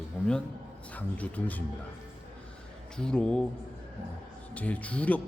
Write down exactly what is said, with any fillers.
보면 상주 둥실입니다. 주로 제일 주력